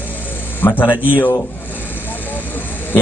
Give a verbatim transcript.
matarajio